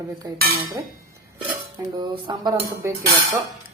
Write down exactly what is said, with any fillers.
ಬೇಕಾಯ್ತು ನೋಡ್ರಿ. ಅಂಡ್ ಸಾಂಬಾರ್ ಅಂತೂ ಬೇಕಿವತ್ತು.